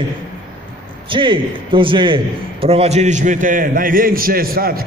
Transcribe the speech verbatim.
ci, którzy prowadziliśmy te największe statki.